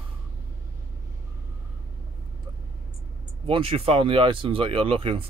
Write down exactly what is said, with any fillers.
once you've found the items that you're looking